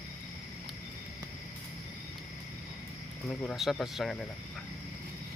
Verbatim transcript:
Ini gue rasa pasti sangat enak.